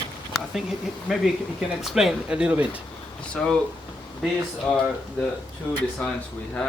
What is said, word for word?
I think it, it, maybe you can explain a little bit. So these are the two designs we have.